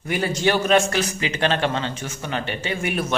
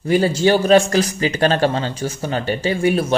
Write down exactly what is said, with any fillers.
వీళ్ళ geographical split కనుక మనం చూసుకున్నట్టయితే వీళ్ళు